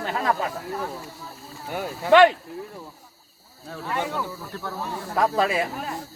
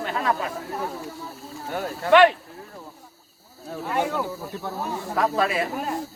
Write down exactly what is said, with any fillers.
ভাই বাপ বাড়ে